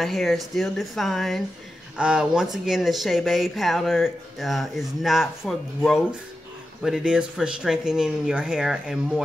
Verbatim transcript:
My hair is still defined. Uh, once again, the Shea Bae powder uh, is not for growth, but it is for strengthening your hair and more